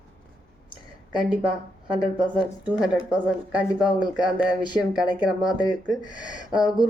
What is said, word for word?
கண்டிப்பாக hundred percent two hundred percent கண்டிப்பாக உங்களுக்கு அந்த விஷயம் கிடைக்கிற மாதிரி இருக்குது. குரு